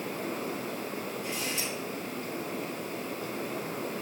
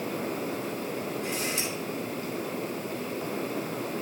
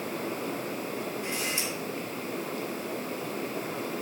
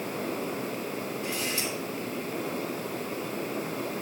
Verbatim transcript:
(no speech)